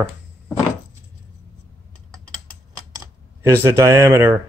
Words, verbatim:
is the diameter